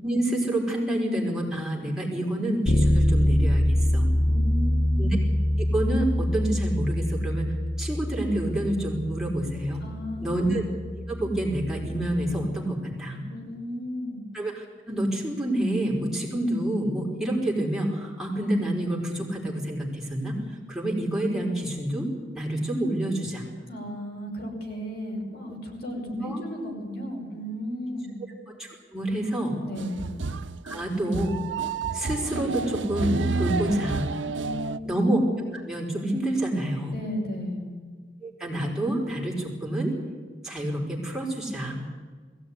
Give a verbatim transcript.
본인 스스로 판단이 되는 건 '아 내가 이거는 기준을 좀 내려야겠어. 근데 음. 이거는 어떤지 잘 모르겠어.' 그러면 친구들한테 의견을 좀 물어보세요. "너는 아. 네가 보기엔 내가 이 면에서 어떤 것 같아?" 음. 그러면 "너 충분해. 뭐 지금도" 뭐 이렇게 되면 '아 근데 나는 이걸 부족하다고 생각했었나? 그러면 이거에 대한 기준도 나를 좀 올려주자.' 아 그렇게 어 조절을 좀 해 주는 거군요. 음. 기준을 한번 조정을 해서 네. 나도 스스로도 쪼끔 돌보자. 너무 엄격하면 좀 힘들잖아요. 네네. 그러니까 '나도 나를 쪼끔은 자유롭게 풀어주자.'